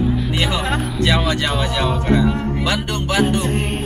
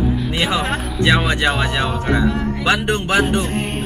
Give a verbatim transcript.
Nihao, Jawa, Jawa, Jawa, keren. Bandung, Bandung.